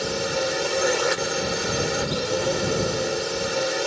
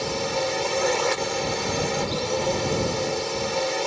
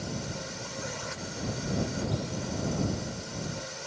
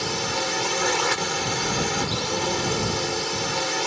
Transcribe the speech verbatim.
(no speech)